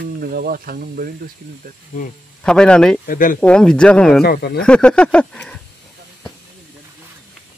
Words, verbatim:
नङाबा थांनो मोनबाय दस किल'मिटार थाबायनानै खम बिदि जागौमोन